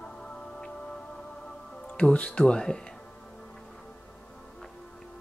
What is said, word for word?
तोच तो आहे.